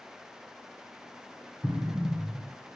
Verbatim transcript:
(no speech)